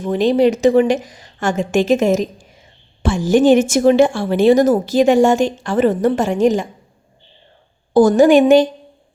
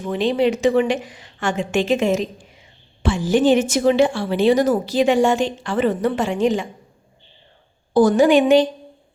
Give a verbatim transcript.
ജിഹുവിനെയും എടുത്തുകൊണ്ട് അകത്തേക്ക് കയറി. പല്ല് ഞെരിച്ചുകൊണ്ട് അവനെയൊന്ന് നോക്കിയതല്ലാതെ അവരൊന്നും പറഞ്ഞില്ല. ഒന്ന് നിന്നേ,